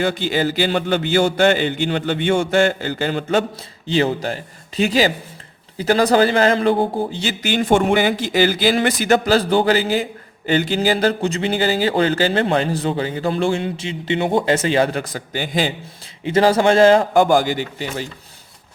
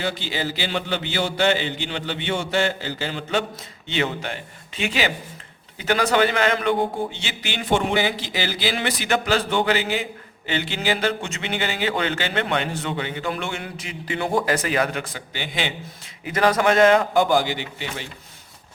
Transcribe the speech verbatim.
कि एल्केन मतलब ये होता है, एल्कीन मतलब ये होता है, एल्काइन मतलब ये होता है। ठीक है, इतना समझ में आया हम लोगों को। ये तीन फॉर्मूले हैं कि एल्केन में सीधा प्लस दो करेंगे, एल्कीन के अंदर कुछ भी नहीं करेंगे, और एल्काइन में माइनस दो करेंगे। तो हम लोग इन तीनों को ऐसे याद रख सकते हैं। इतना समझ आया। अब आगे देखते हैं भाई।